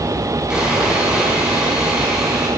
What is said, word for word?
(no speech)